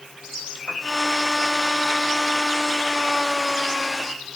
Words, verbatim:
(no speech)